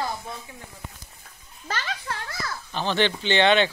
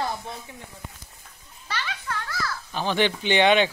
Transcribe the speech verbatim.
আমাদের প্লেয়ার